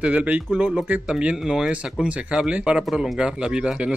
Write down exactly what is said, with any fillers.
del vehículo, lo que también no es aconsejable para prolongar la vida de nuestro